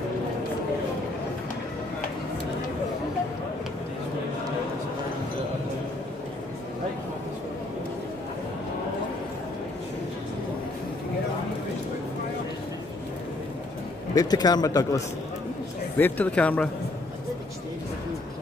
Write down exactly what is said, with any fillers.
Wave to camera, Douglas. Wave to the camera.